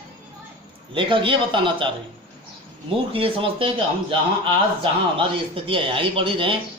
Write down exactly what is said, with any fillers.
लेखक ये बताना चाह रहे हैं, मूर्ख ये समझते हैं कि हम जहाँ आज जहाँ हमारी स्थितियाँ यहाँ ही पड़ी रहें